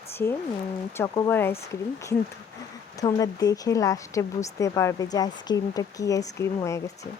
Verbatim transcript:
হচ্ছে chocobar ice cream, কিন্তু তোমরা দেখে লাস্টে বুঝতে পারবে যে আইসক্রিমটা কি আইসক্রিম হয়ে গেছে।